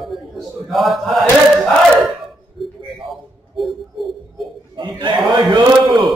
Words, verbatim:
Tá, é, sai! Entregou o jogo!